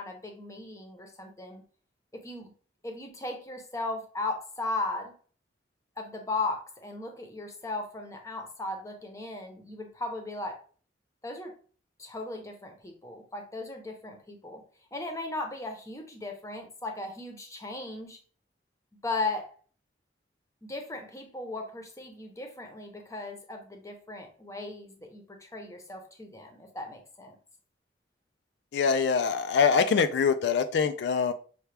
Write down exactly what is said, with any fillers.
on a big meeting or something, if you if you take yourself outside of the box and look at yourself from the outside looking in, you would probably be like, those are totally different people. Like, those are different people. And it may not be a huge difference, like a huge change, but different people will perceive you differently because of the different ways that you portray yourself to them, if that makes sense. Yeah, yeah, I, I can agree with that. I think uh,